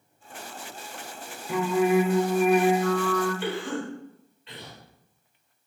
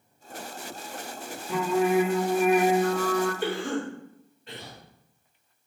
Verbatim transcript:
(no speech)